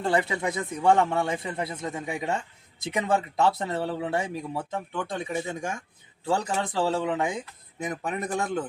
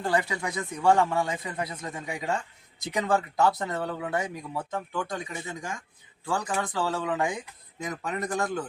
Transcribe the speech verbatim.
Life style fashions ఇవాళ మన life style fashions లో కనుక ఇక్కడ చికెన్ వర్క్ టాప్స్ అనేది అవైలబుల్ ఉన్నాయి. మీకు మొత్తం టోటల్ ఇక్కడైతే కనుక ట్వెల్వ్ కలర్స్ అవైలబుల్ ఉన్నాయి. నేను పన్నెండు కలర్లు